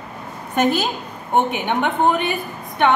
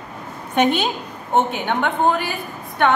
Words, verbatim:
सही. Okay, number four is